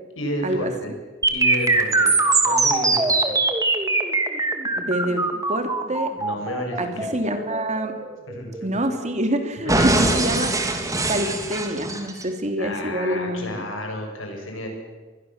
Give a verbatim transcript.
Algo así. deporte, y de deportes. Vamos a seguir en deporte. De deporte, No, me merece el aquí se tiempo. llama, no, sí, aquí se llama calistenia. No sé si es igual Ah, en... claro, calistenia.